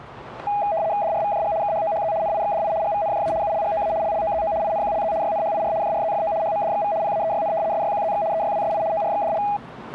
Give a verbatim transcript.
(no speech)